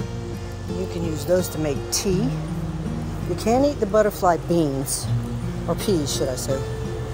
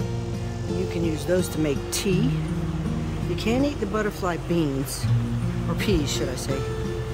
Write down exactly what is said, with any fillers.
You can use those to make tea. You can't eat the butterfly beans, or peas, should I say.